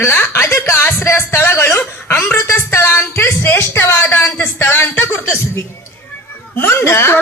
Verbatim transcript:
ಅದಕ್ಕೆ ಆಶ್ರಯ ಸ್ಥಳಗಳು ಅಮೃತ ಸ್ಥಳ ಅಂತ ಹೇಳಿ ಶ್ರೇಷ್ಠವಾದ ಅಂತ ಸ್ಥಳ ಅಂತ ಗುರುತಿಸಿದ್ವಿ. ಮುಂದ